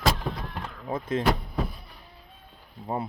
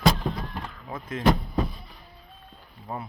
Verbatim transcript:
От і вам